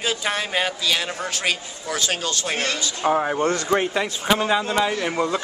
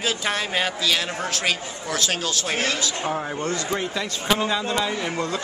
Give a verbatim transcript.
Good time at the anniversary for single swingers. All right, well, this is great. Thanks for coming down tonight, and we'll look